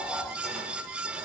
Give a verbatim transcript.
(no speech)